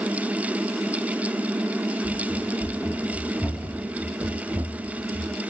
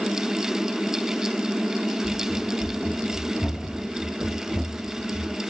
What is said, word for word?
(no speech)